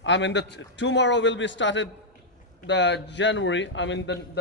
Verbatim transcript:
I mean, the tomorrow will be started the January. I mean, the, the